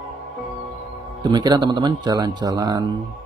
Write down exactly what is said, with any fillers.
Demikian teman-teman jalan-jalan